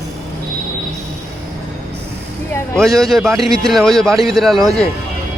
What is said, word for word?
ওই যে ওই যে বাড়ির ভিতরে না, ওই যে বাড়ির ভিতরে আলো, ওই যে